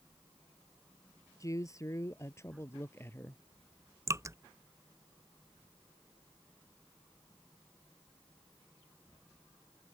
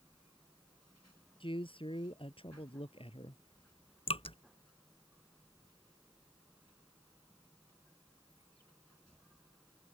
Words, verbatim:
Jews threw a troubled look at her.